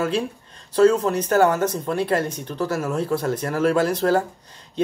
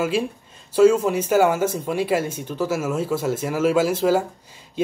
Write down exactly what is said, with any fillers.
Holguín, soy eufonista de la Banda Sinfónica del Instituto Tecnológico Salesiano Eloy Valenzuela y